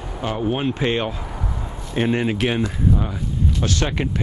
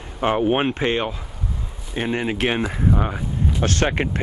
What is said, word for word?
uh, one pail, and then again uh, a second pail.